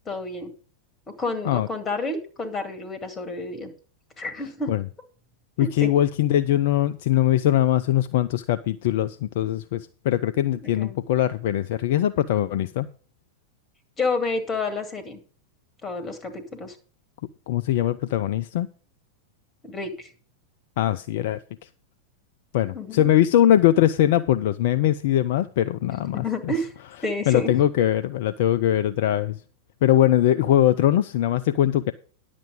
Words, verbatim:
todo bien. O con, o Ah, con Darryl, con Darryl hubiera sobrevivido. bueno. Porque Sí, Walking Dead yo no, si no me he visto nada más unos cuantos capítulos, entonces pues, pero creo que entiendo un ok. poco la referencia. Rick es el protagonista. Yo me vi toda la serie, todos los capítulos. Cu- ¿Cómo se llama el protagonista? Rick. Ah, sí, era Rick. Bueno, se me he Ujú. visto una que otra escena por los memes y demás, pero nada más. Me lo, Sí, me lo tengo sí. que ver, me la tengo que ver otra vez. Pero bueno, de Juego de Tronos, nada más te cuento que